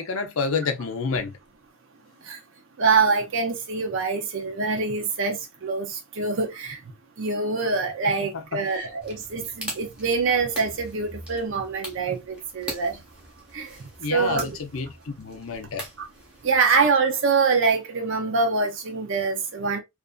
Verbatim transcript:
I cannot forget that moment. Wow, I can see why silver is such close to you. Like uh, it's it's it's been a, such a beautiful moment, right, with silver. Yeah, So that's a beautiful moment. yeah, I also like remember watching this one